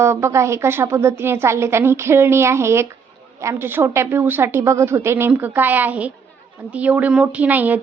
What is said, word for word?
बघा हे कशा पद्धतीने चाललेत. आणि खेळणी आहे एक, आमच्या छोट्या पिऊसाठी बघत होते नेमकं काय आहे, पण ती एवढी मोठी नाही आहे.